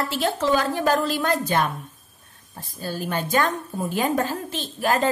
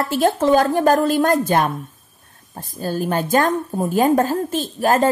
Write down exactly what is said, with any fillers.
tiga keluarnya baru lima jam. Pas lima jam kemudian berhenti, gak ada